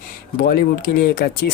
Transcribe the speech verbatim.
बॉलीवुड के लिए एक अच्छी